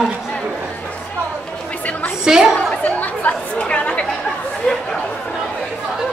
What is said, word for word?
Foi sendo mais, Ser... foi sendo mais fácil, caralho.